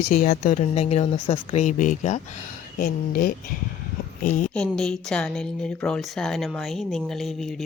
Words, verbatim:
ചെയ്യാത്തവരുണ്ടെങ്കിൽ ഒന്ന് സബ്സ്ക്രൈബ് ചെയ്യുക. എൻ്റെ ഈ എൻ്റെ ഈ ചാനലിനൊരു പ്രോത്സാഹനമായി നിങ്ങൾ ഈ വീഡിയോ